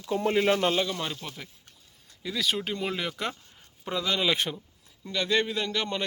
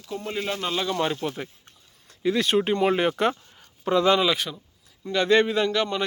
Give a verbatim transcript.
కొమ్మలు ఇలా నల్లగా మారిపోతాయి. ఇది షూటింగ్ మోల్డ్ యొక్క ప్రధాన లక్షణం. ఇంకా అదేవిధంగా మన